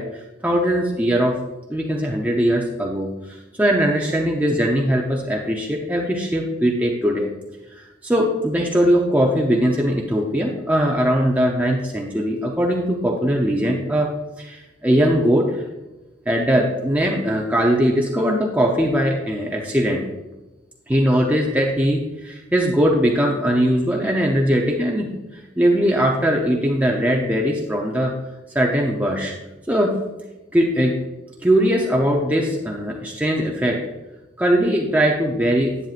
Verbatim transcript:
thousands year of, we can say one hundred years ago. So and understanding this journey help us appreciate every shift we take today. So the story of coffee begins in Ethiopia uh, around the ninth century. According to popular legend, uh, a young goat herder named uh, Kaldi discovered the coffee by uh, accident. He noticed that he his goat became unusual and energetic and lively after eating the red berries from the certain bush. So, cu- uh, curious about this uh, strange effect, Kaldi tried to bury